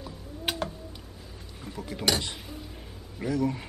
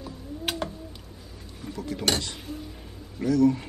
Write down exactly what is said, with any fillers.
un poquito más. Luego